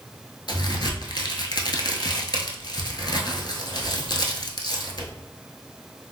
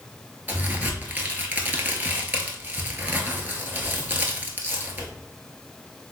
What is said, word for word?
(no speech)